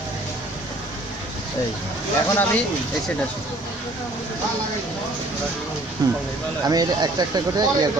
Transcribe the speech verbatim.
এই এখন আমি এই সেট আছি আমি একটা একটা করে ইয়ে